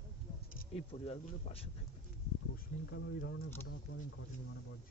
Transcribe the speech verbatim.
এই পরিবারগুলোর পাশে থাকবেন। কশ্মিনকালে এই ধরনের ঘটনা কোনোদিন ঘটেনি মানে